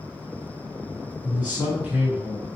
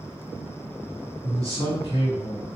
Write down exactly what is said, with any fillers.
And the sun came home.